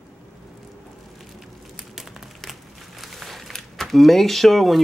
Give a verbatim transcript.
Make sure when you